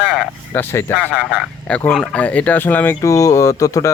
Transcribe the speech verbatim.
রাজশাহীতে। এখন এটা আসলে আমি একটু তথ্যটা